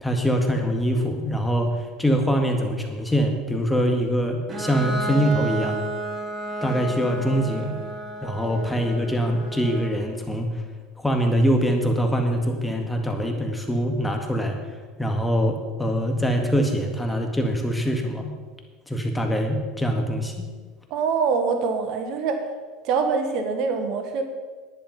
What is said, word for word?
他需要穿什么衣服，然后这个画面怎么呈现，比如说一个像分镜头一样，大概需要中景，然后拍一个这样这一个人从画面的右边走到画面的左边，他找了一本书拿出来，然后呃在特写他拿的这本书是什么，就是大概这样的东西。哦，我懂了，就是脚本写的那种模式